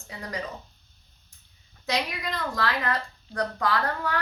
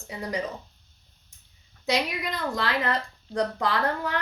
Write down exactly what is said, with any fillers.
in the middle. Then you're going to line up the bottom line